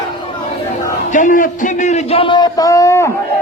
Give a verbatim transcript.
Jamaat Shibir Janata